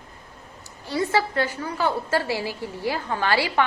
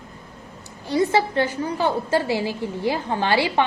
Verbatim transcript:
इन सब प्रश्नों का उत्तर देने के लिए हमारे पास